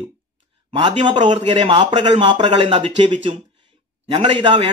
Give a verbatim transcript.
മാധ്യമപ്രവർത്തകരെ മാപ്രകൾ മാപ്രകൾ എന്ന് അധിക്ഷേപിച്ചും ഞങ്ങളെ ഇതാ